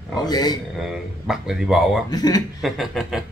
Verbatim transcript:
Ủa gì? Bắt là đi bộ á.